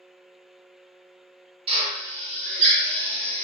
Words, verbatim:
(no speech)